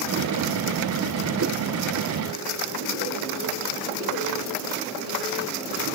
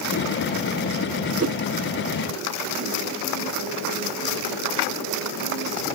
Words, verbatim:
(no speech)